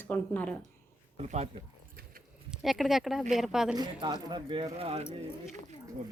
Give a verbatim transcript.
చేసుకుంటున్నారు. ఎక్కడికక్కడ బీరపాదులు